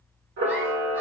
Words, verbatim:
(no speech)